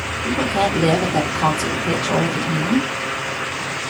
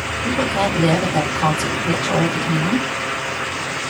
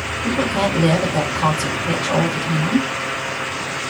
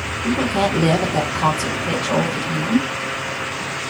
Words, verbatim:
People can't live at that concert pitch all the time.